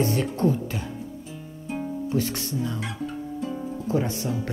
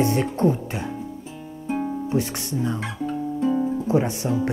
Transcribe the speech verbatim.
Executa, pois que senão o coração